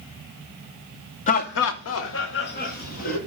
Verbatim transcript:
(no speech)